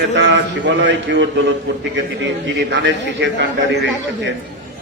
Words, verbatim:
নেতা শিবালয় ঘিওর দৌলতপুর থেকে তিনি যিনি ধানের শীষের কাণ্ডারি এসেছেন